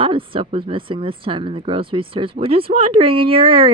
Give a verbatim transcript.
A lot of stuff was missing this time in the grocery stores. We're just wondering in your area.